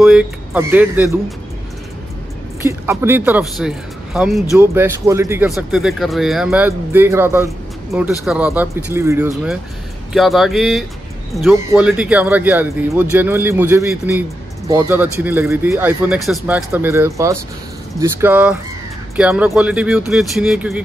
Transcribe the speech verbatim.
तो एक अपडेट दे दूं कि अपनी तरफ से हम जो बेस्ट क्वालिटी कर सकते थे कर रहे हैं। मैं देख रहा था, नोटिस कर रहा था पिछली वीडियोस में क्या था कि जो क्वालिटी कैमरा की आ रही थी वो जेन्युइनली मुझे भी इतनी बहुत ज़्यादा अच्छी नहीं लग रही थी। आईफोन एक्स एस मैक्स था मेरे पास, जिसका कैमरा क्वालिटी भी उतनी अच्छी नहीं है, क्योंकि